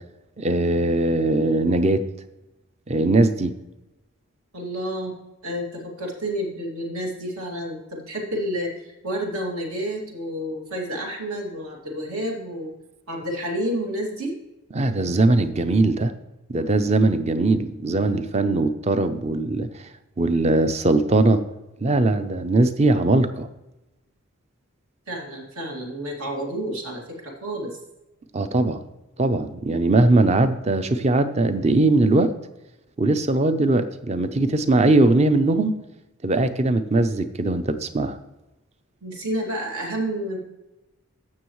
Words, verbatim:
آه، نجاة، آه، الناس دي. الله، انت فكرتني ب- بالناس دي فعلا. انت بتحب ال- وردة ونجاة وفايزة احمد وعبد الوهاب وعبد الحليم والناس دي. اه ده الزمن الجميل ده، ده ده الزمن الجميل، زمن الفن والطرب وال... والسلطنة. لا لا، ده الناس دي عمالقة. فعلا فعلا ما يتعوضوش على فكرة خالص. اه طبعا، طبعا يعني مهما عدى، شوفي عدى قد ايه من الوقت، ولسه لغاية دلوقتي لما تيجي تسمع اي اغنية منهم تبقى قاعد كده متمزج كده وانت بتسمعها. نسينا بقى اهم